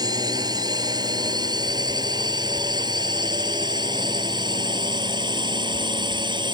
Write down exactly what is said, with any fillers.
(no speech)